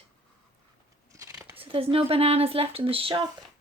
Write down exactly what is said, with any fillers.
So there's no bananas left in the shop.